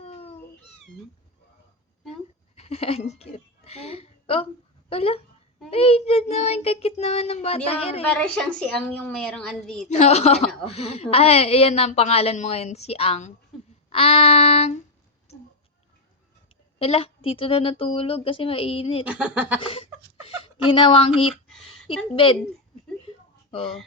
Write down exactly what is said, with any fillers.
Hmm? Hmm? Ang cute. Hmm? Oh, wala. Ay, dad naman, kakit naman ng bata. Hindi, para siyang si Ang yung mayroong ano dito. Ano, oh. Ay, yan ang pangalan mo ngayon, si Ang. Ang. Wala, dito na natulog kasi mainit. Ginawang heat, heat bed. Oh.